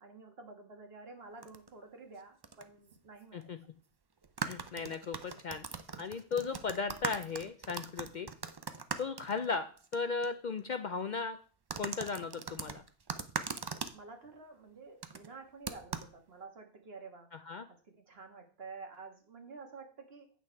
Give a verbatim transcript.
आणि मी फक्त बघत बसायचे, अरे मला थोडं तरी द्या, पण नाही मिळायचं. नाही नाही, खूपच छान. आणि तो जो पदार्थ आहे सांस्कृतिक, तो खाल्ला तर तुमच्या भावना कोणत्या जाणवतात तुम्हाला? मला तर म्हणजे जुन्या आठवणी जागृत होतात. मला असं वाटतं की अरे वा, आज किती छान वाटतंय आज, म्हणजे असं वाटतं की